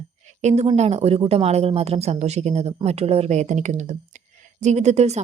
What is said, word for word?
എന്തുകൊണ്ടാണ് ഒരു കൂട്ടം ആളുകൾ മാത്രം സന്തോഷിക്കുന്നതും മറ്റുള്ളവർ വേദനിക്കുന്നതും? ജീവിതത്തിൽ